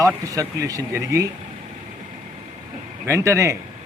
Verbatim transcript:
short circulation జరిగి వెంటనే